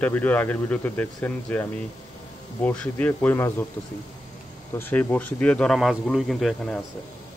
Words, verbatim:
একটা ভিডিওর আগের ভিডিওতে দেখছেন যে আমি বড়শি দিয়ে কই মাছ ধরতেছি, তো সেই বড়শি দিয়ে ধরা মাছগুলোই কিন্তু এখানে আছে।